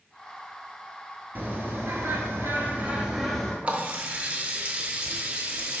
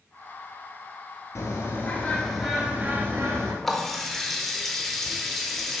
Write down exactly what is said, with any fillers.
(no speech)